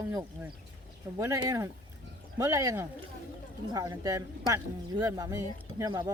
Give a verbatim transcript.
หนุกเลยแต่เมื่อไรเองเมื่อไรเองอ่ะกินข้าวตั้งแต่ปั่นเพื่อนมาไม่เพื่อนมา